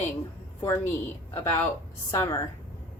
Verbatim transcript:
thing for me about summer